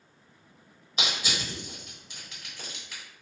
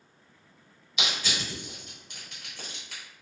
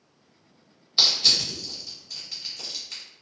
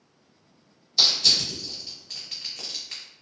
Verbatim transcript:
(no speech)